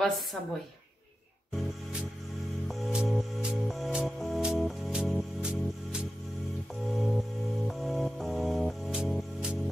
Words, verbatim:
вас с собой.